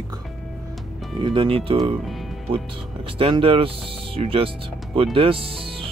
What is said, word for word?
You don't need to put extenders, you just put this,